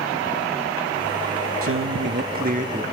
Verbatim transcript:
Two minute clear.